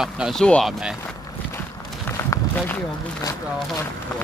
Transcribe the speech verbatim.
嗱，蘇華未？再見，我冇食過。